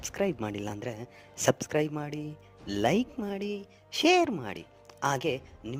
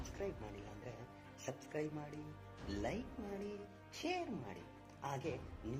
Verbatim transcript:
Subscribe ಮಾಡಿಲ್ಲ ಅಂದರೆ subscribe ಮಾಡಿ, ಲೈಕ್ ಮಾಡಿ, ಶೇರ್ ಮಾಡಿ. ಹಾಗೆ ನಿಮ್ಮ